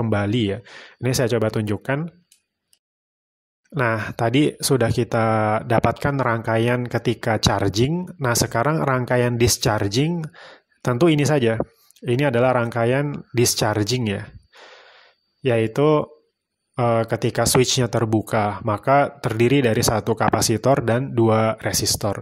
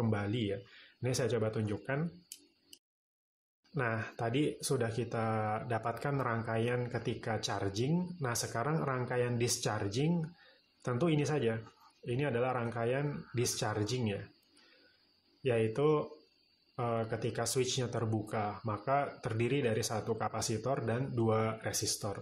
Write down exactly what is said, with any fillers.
kembali ya. Ini saya coba tunjukkan. Nah, tadi sudah kita dapatkan rangkaian ketika charging. Nah, sekarang rangkaian discharging, tentu ini saja. Ini adalah rangkaian discharging ya. Yaitu eh, ketika switch-nya terbuka, maka terdiri dari satu kapasitor dan dua resistor.